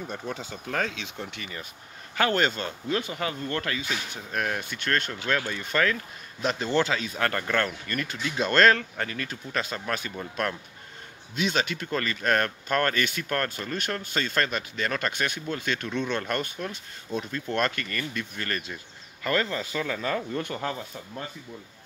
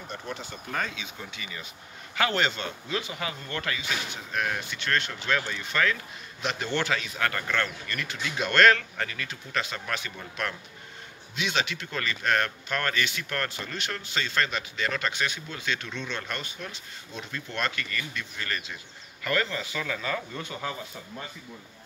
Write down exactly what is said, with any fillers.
that water supply is continuous. However, we also have water usage uh, situations whereby you find that the water is underground. You need to dig a well and you need to put a submersible pump. These are typically uh, powered, A C powered solutions, so you find that they are not accessible, say, to rural households or to people working in deep villages. However, solar now, we also have a submersible